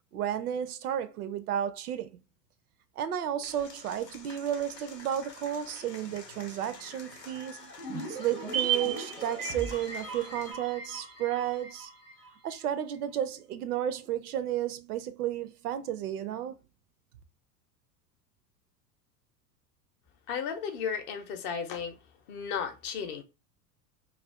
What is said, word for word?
ran historically without cheating. And I also try to be realistic about the costs, saying the transaction fees, slippage, taxes in a few contexts, spreads. A strategy that just ignores friction is basically fantasy, you know? I love that you're emphasizing not cheating.